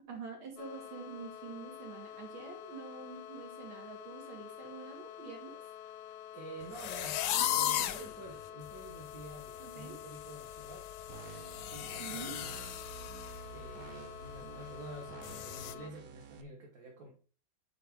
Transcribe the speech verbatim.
Ajá, eso va a ser un fin de semana. Ayer no, no hice nada. ¿Tú saliste a algún lado? ¿Viernes? Eh, no, el, el jueves, el jueves me fui a Ok. visitar un pueblito de la ciudad y Ujú. ahí eh, nos acordamos de la iglesia con esta amiga que te había com-